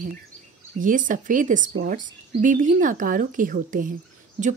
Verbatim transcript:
हैं। ये सफ़ेद स्पॉट्स विभिन्न आकारों के होते हैं जो